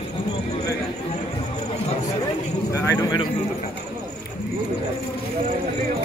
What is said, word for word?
I don't, I don't know.